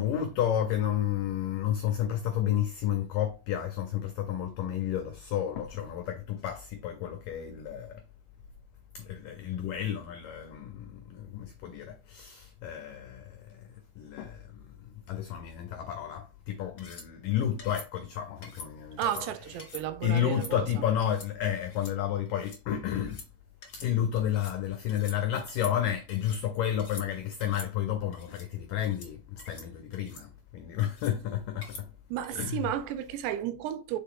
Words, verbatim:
avuto, che non, non sono sempre stato benissimo in coppia e sono sempre stato molto meglio da solo, cioè una volta che tu passi poi quello che è il, il, il duello, no? il, come si può dire, eh, il, adesso non mi viene la parola, tipo il lutto, ecco, diciamo. Ah, certo, certo, elaborare il lutto, tipo, no, è quando elabori poi il lutto della, della fine della relazione, è giusto quello, poi magari che stai male, poi dopo una volta che ti riprendi stai meglio di prima, quindi... Ma sì, ma anche perché sai, un conto